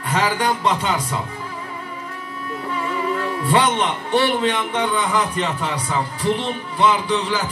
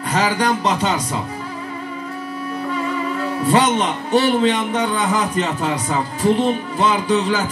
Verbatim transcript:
hərdən batarsan. Valla olmayanda rahat yatarsan. Pulun var, dövlət